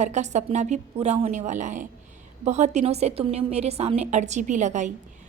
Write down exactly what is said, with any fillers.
घर का सपना भी पूरा होने वाला है। बहुत दिनों से तुमने मेरे सामने अर्जी भी लगाई